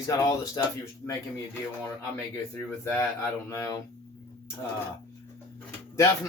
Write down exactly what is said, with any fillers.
He's got all the stuff he was making me a deal on. I may go through with that. I don't know. Uh, definitely.